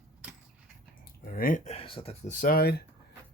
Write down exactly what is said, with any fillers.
All right, set that to the side.